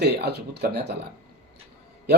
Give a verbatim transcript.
ते आज सुपूर्द करण्यात आला.